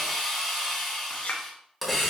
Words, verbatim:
(no speech)